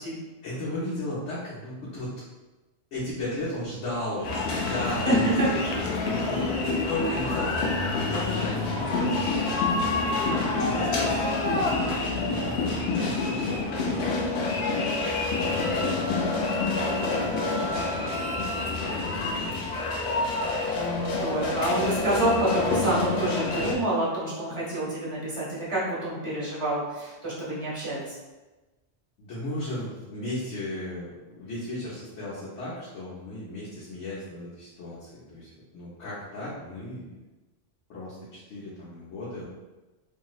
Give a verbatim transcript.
И это выглядело так, как будто вот эти пять лет он ждал. Да. Ой, а он рассказал потом, сам он тоже думал о том, что он хотел тебе написать, или как вот он переживал то, что вы не общались? Да мы уже вместе весь вечер состоялся так, что мы вместе смеялись над этой ситуацией. То есть вот, ну как так мы просто четыре там года